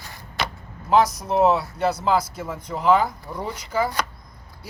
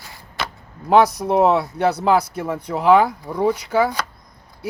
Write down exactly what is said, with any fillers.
масло для змазки ланцюга, ручка